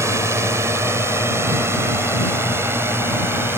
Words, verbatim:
(no speech)